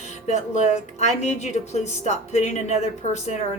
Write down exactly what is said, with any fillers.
that, look, I need you to please stop putting another person or